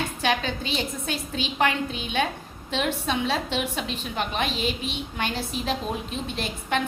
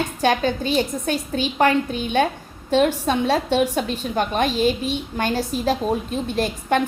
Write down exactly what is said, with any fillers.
Chapter three, exercise three point three la third sum la third subdivision பார்க்கலாம். A B minus C the whole cube. இதை expand